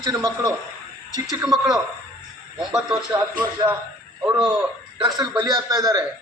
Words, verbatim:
ಚಿಕ್ಕ ಮಕ್ಕಳು ಚಿಕ್ಕ ಚಿಕ್ಕ ಮಕ್ಕಳು ಒಂಬತ್ತು ವರ್ಷ ಹತ್ತು ವರ್ಷ ಅವರು ಡ್ರಗ್ಸ್ಗೆ ಬಲಿ ಆಗ್ತಾ ಇದ್ದಾರೆ.